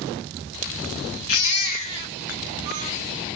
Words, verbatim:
(no speech)